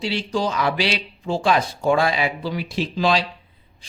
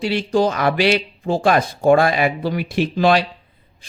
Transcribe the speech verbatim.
অতিরিক্ত আবেগ প্রকাশ করা একদমই ঠিক নয়।